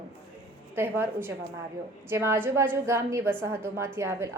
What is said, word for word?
તહેવાર ઉજવવામાં આવ્યો, જેમાં આજુબાજુ ગામની વસાહતોમાંથી આવેલ